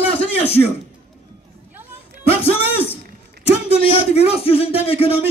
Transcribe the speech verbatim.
yaşıyor. Baksanız tüm dünyada virüs yüzünden ekonomi